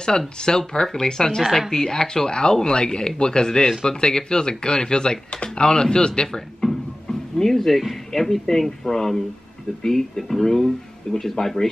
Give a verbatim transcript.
sounds so perfectly. It sounds yeah. just like the actual album, like, because it is. But I'm saying it feels like good. It feels like, I don't know, it feels different. Music, everything from the beat, the groove, which is vibration.